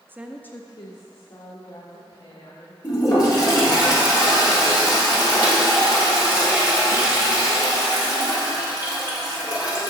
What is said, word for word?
Xander took his style graphic pair.